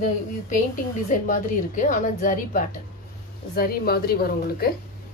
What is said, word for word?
இது painting design மாதிரி இருக்கு, ஆனா ஜரி பேட்டர்ன், ஜரி மாதிரி வரும் உங்களுக்கு.